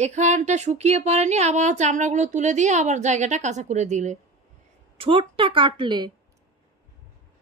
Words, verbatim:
এখানটা শুকিয়ে পারেনি, আবার চামড়াগুলো তুলে দিয়ে আবার জায়গাটা কাঁচা করে দিলে, ঠোঁটটা কাটলে।